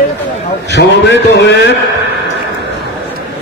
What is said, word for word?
সমবেত হয়ে